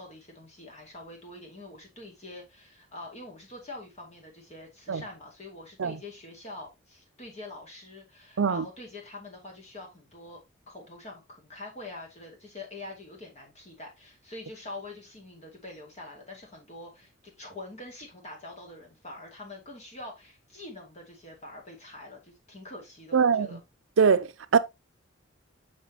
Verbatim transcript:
的一些东西还稍微多一点，因为我是对接，呃，因为我们是做教育方面的这些慈对善嘛，所以我是对对，接学校，对接老师，然后嗯对接他们的话就需要很多口头上可能开会啊之类的，这些 A I 就有点难替代，所以就稍微就幸运的就被留下来了。但是很多就纯跟系统打交道的人，反而他们更需要技能的这些反而被裁了，就挺可惜的，我觉对得。对，呃